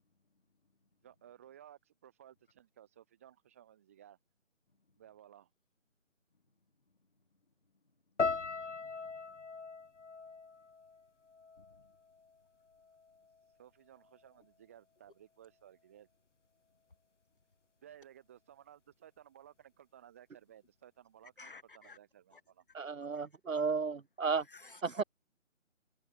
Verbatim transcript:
جا- رویا عکس پروفایل تو چنج کرد. صوفی جان خوش آمدی جگر. بیا بالا. صوفی جان خوش آمدی جگر. تبریک باش سالگیری. بیایید دیگه دوستان، من از دوستایتان بالا کنین، کلتان از یک سر بیایید. دوستایتان بالا کنین، کلتان از یک سر بیایید بالا. آه آه آه